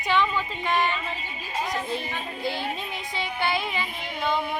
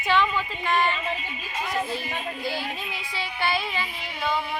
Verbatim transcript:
চমৎকার এই নিমিষে কাইরা নিল